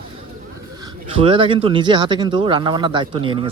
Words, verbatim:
সুজয়দা কিন্তু নিজে হাতে কিন্তু রান্নাবান্নার দায়িত্ব নিয়ে নিয়েছে।